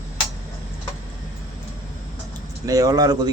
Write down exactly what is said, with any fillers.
இன்னும் எவ்வளோ நேரம் கொதி